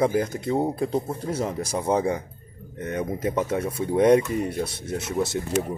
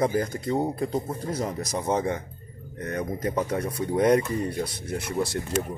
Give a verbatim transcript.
aberta aqui o que eu estou oportunizando. Essa vaga, é, algum tempo atrás já foi do Eric, já, já chegou a ser do Diego